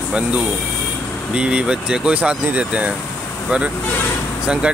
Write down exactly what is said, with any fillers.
बंधु, बीवी, बच्चे कोई साथ नहीं देते हैं, पर संकट